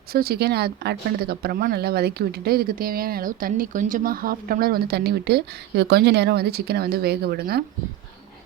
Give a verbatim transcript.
So chicken add add பண்ணதுக்கப்புறமா நல்லா வதக்கி விட்டுட்டு இதுக்கு தேவையான அளவு தண்ணி கொஞ்சமாக ஹாஃப் டம்ளர் வந்து தண்ணி விட்டு இது கொஞ்சம் நேரம் வந்து சிக்கனை வந்து வேக விடுங்க.